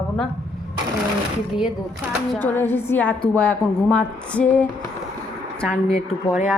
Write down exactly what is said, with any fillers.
না কি দিয়ে দুধ। আমি চলে এসেছি, আর তুবা এখন ঘুমাচ্ছে, চাঁদনি একটু পরে